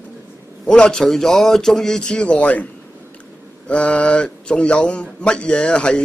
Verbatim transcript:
好啦，除咗中醫之外，誒、呃，仲有乜嘢係